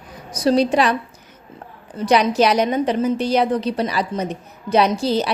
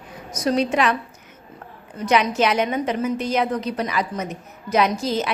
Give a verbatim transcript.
सुमित्रा जानकी आल्यानंतर म्हणते या दोघी पण आतमध्ये. जानकी